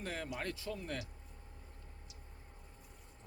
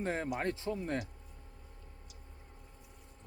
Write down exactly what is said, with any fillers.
네, 많이 추웠네.